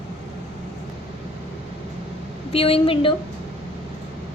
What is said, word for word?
Viewing window.